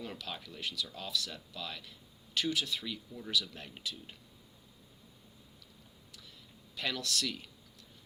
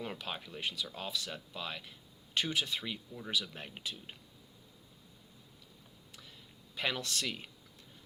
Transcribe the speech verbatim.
polar populations are offset by two to three orders of magnitude. Panel C.